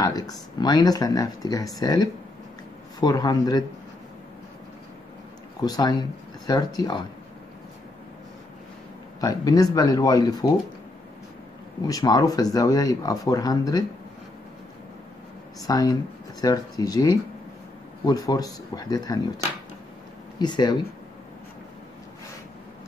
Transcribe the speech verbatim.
على الاكس، ماينس لانها في اتجاه السالب أربعمية كوساين ثلاثين اي. طيب بالنسبة للواي اللي فوق ومش معروفة الزاوية يبقى أربعمية ساين ثلاثين جي، والفورس وحدتها نيوتن، يساوي